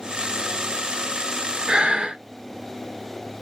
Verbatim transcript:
(no speech)